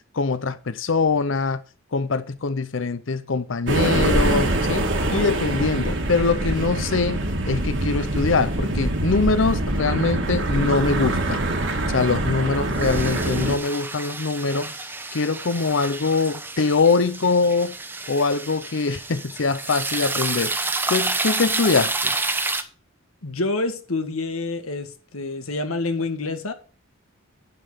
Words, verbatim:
con otras personas, compartes con diferentes compañeros, ¿sí? Y dependiendo. Pero lo que no sé es que quiero estudiar, porque números realmente no me gustan. O sea, los números realmente no me gustan los números. Quiero como algo teórico o algo que sea fácil de aprender. ¿Qué, qué, qué estudiaste? Yo estudié, este, se llama lengua inglesa.